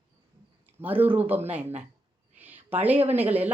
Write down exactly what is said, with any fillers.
மறுரூபம்னா என்ன? பழையவனைகள் எல்லாம்